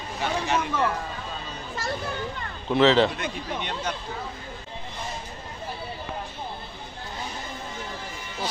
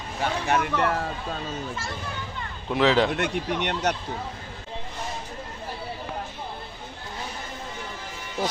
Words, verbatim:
কোন গাড়িটা? এটা কি প্রিমিয়াম কার তো?